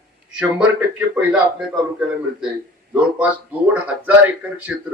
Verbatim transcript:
शंभर टक्के पहिला आपल्या तालुक्याला मिळते. जवळपास दोन हजार एकर क्षेत्र